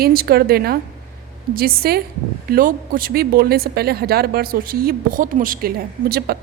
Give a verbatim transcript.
Change कर देना, जिससे लोग कुछ भी बोलने से पहले हज़ार बार सोचिए। ये बहुत मुश्किल है, मुझे पता